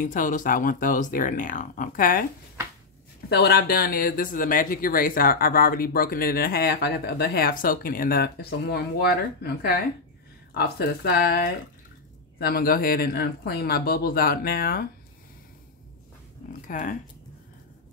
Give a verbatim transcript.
total, so I want those there now, okay? So what I've done is, this is a magic eraser. I, I've already broken it in half. I got the other half soaking in the in some warm water, okay? Off to the side. So I'm gonna go ahead and um, clean my bubbles out now, okay?